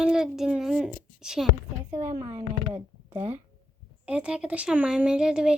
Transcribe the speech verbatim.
Melody'nin şemsiyesi ve My Melody'de. Evet arkadaşlar, My Melody ve